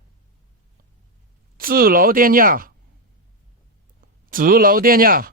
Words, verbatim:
自楼电价，自楼电价。